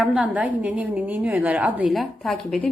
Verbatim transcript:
Instagram'dan da yine Nevin'in yeni oyunları adıyla takip edebilirsiniz.